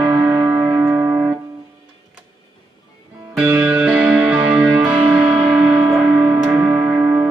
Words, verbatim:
(no speech)